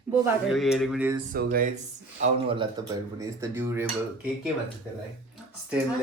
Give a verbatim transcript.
so guys आउनु होला तपाईहरु पनि यस्तो ड्युरेबल के के भन्छ त्यसलाई स्टेनलेस